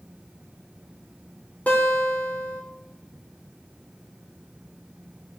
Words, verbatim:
(no speech)